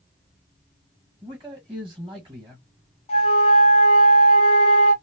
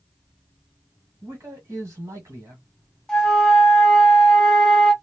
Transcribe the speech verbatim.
Wicca is likelier.